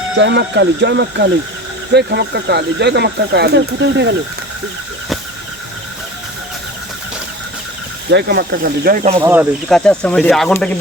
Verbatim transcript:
জয় মা কালী, জয় মা কালী, জয় কামাখ্যা কালী, জয় কামাখ্যা কালী। কোথায় উঠে গেল? জয় কামাখ্যা কালী, জয় কামাখ্যা কালী। কাঁচার সময় আগুনটা